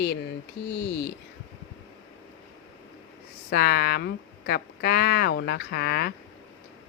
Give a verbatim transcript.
เด่นที่สามกับเก้านะคะ